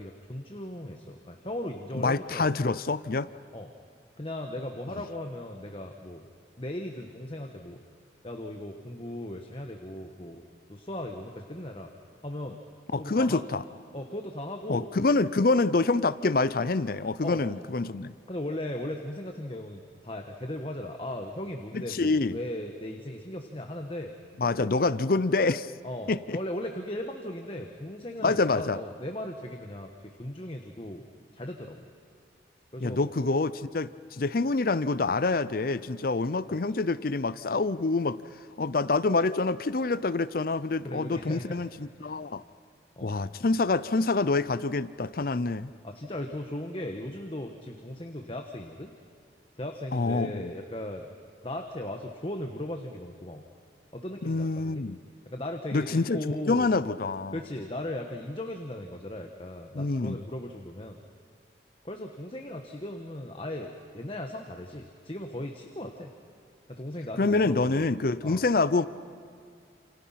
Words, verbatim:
존중했어. 그러니까 형으로 인정을 말 다 해줬고, 들었어 그냥? 어 그냥 내가 뭐 하라고 하면 내가 뭐 내일이든 동생한테 뭐 야 너 이거 공부 열심히 해야 되고 뭐 너 수학 이거 오늘까지 끝내라 하면 어 그것도 그건 다 좋다. 하고 어 그것도 다 어 하고 그거는 그거는 너 형답게 말 잘했네. 어 그거는 어 그건 좋네. 근데 원래 원래 동생 같은 경우는 다 약간 대들고 하잖아. 아 형이 뭔데 뭐 그치. 왜 내 인생에 신경 쓰냐 하는데 맞아. 너가 누군데? 어 원래 원래 그게 일방적인데 동생은 맞아 약간 맞아. 어, 내 말을 되게 그냥 되게 존중해주고 잘 듣더라고. 야, 너 그래서 그거 진짜 진짜 행운이라는 것도 알아야 돼. 진짜 얼마큼 형제들끼리 막 싸우고 막 어, 나 나도 말했잖아. 피도 흘렸다 그랬잖아. 근데 그래 어, 너 그래 동생은 진짜 어 와, 천사가 천사가 너의 가족에 나타났네. 아 진짜 더 좋은 게 요즘도 지금 동생도 대학생이거든. 어. 대학생인데 약간 나한테 와서 조언을 물어봐 주는 게 너무 고마워. 어떤 느낌인지 알까 그게? 음. 약간 나를 너 되게 진짜 믿고 존경하나 보다. 그렇지 나를 약간 인정해 준다는 거잖아. 약간 나한테 조언을 음. 물어볼 정도면 그래서 동생이랑 지금은 아예 옛날이랑 상 다르지. 지금은 거의 친구 같아. 그냥 동생이 나한테 그러면은 물어보면 너는 그 어 동생하고